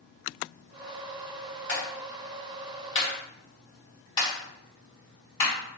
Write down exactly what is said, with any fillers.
(no speech)